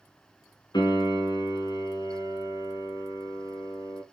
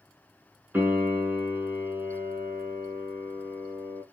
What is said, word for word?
(no speech)